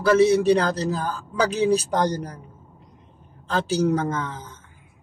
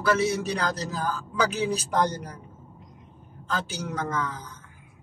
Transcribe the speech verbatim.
ugaliin din natin na maglinis tayo ng ating mga